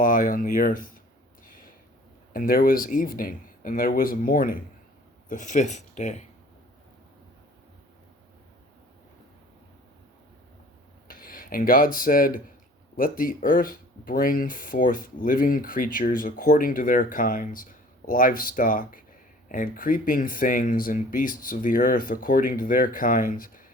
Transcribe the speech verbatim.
lie on the earth. And there was evening, and there was morning, the fifth day. And God said, "Let the earth bring forth living creatures according to their kinds, livestock, and creeping things, and beasts of the earth according to their kinds,